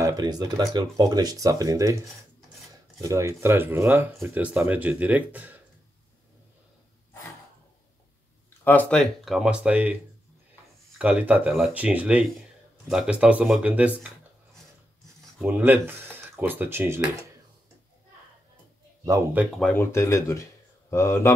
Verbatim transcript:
a prins, decât dacă îl pocnești să aprinde. Decât dacă îi tragi brâna, uite, ăsta merge direct. Asta e, cam asta e calitatea, la cinci lei. Dacă stau să mă gândesc, un L E D costă cinci lei. Da, un bec cu mai multe L E D-uri.